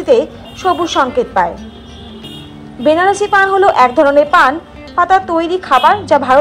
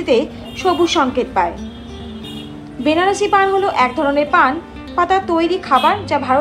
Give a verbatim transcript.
সবুজ সংকেত পায়। বেনারসি পান হলো এক ধরনের পান পাতা তৈরি খাবার যা ভারত